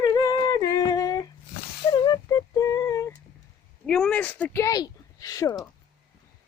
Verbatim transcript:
You missed the gate. Sure.